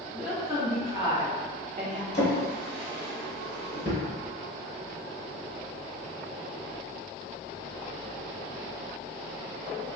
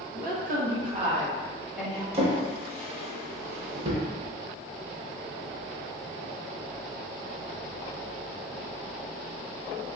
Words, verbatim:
Welcome the eye and have